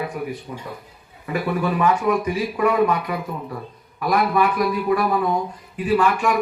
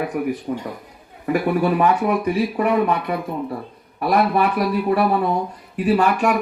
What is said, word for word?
తీసుకుంటారు. అంటే కొన్ని కొన్ని మాటలు వాళ్ళు తెలియక కూడా వాళ్ళు మాట్లాడుతూ ఉంటారు. అలాంటి మాటలన్నీ కూడా మనం ఇది మాట్లాడు